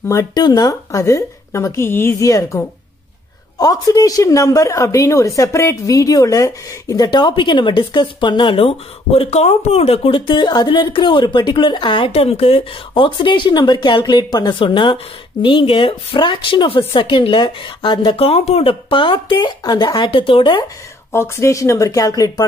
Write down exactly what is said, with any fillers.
மட்டும்தான் அது நமக்கு ஈஸியா இருக்கும். ஆக்சிடேஷன் நம்பர் அப்படின்னு ஒரு செப்பரேட் வீடியோல இந்த டாபிக்கை நம்ம டிஸ்கஸ் பண்ணாலும், ஒரு காம்பவுண்ட கொடுத்து அதுல இருக்கிற ஒரு பர்டிகுலர் ஆட்டம்க்கு ஆக்சிடேஷன் நம்பர் கால்குலேட் பண்ண சொன்னா நீங்க ஃபிராக்ஷன் ஆஃப் அ செகண்ட்ல அந்த காம்பவுண்ட பார்த்தே அந்த ஆட்டத்தோட ஆக்சிடேஷன் நம்பர் கால்குலேட்